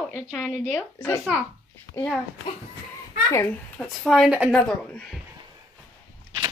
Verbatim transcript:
What you're trying to do? Is it song? Yeah. Okay, let's find another one.